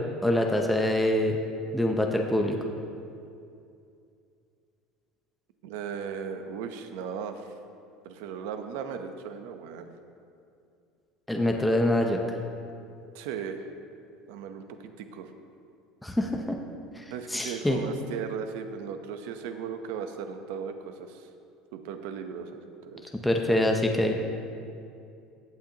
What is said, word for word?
o la taza de, de un váter público? Eh, uy, no, prefiero la, la merenchuela, weón. El metro de Nueva York. Sí, dámelo un poquitico. Es que si es con más Sí, tierra, sí, en otro sí es seguro que va a estar untado de cosas súper peligrosas, entonces. súper fea, así que